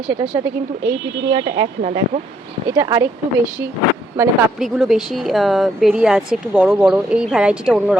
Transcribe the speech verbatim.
সেটার সাথে কিন্তু এই পিটুনিয়াটা এক না, দেখো এটা আরেকটু বেশি মানে পাপড়িগুলো বেশি বেরিয়ে আছে, একটু বড় বড়, এই ভ্যারাইটিটা অন্যরকম।